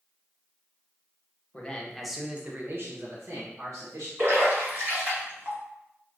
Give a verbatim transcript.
For then, as soon as the relations of a thing are sufficient